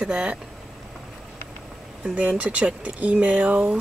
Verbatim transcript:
to that. And then to check the emails.